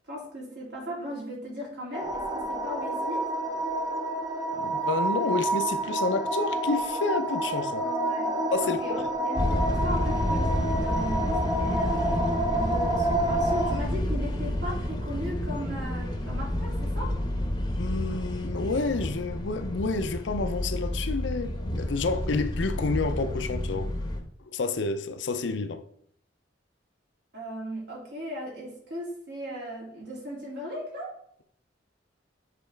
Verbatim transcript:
Je pense que c'est pas ça. Moi, je vais te dire quand même. Est-ce que c'est pas Will Smith? Ah non, Will Smith, c'est plus un acteur qui fait un peu de chansons. Ouais. Ah, c'est le Et ouais, il y a une chanson un peu connue dans le Miss, mais euh, de son passion, tu m'as dit qu'il n'était pas très connu comme, euh, comme acteur, c'est ça? Hmm, ouais, je vais, ouais, ouais, je vais pas m'avancer là-dessus, mais genre, il est plus connu en tant que chanteur. Ça, c'est ça, ça, c'est évident. Euh, ok, euh, est-ce que c'est euh, Justin Timberlake là?